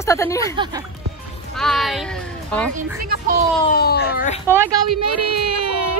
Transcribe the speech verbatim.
Hi. We're in Singapore. Oh my god, we made it.